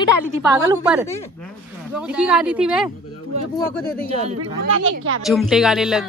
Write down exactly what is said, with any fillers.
डाली थी पागल ऊपर, की गाली थी वे, बुआ को दे दी। झुमटे गाने लग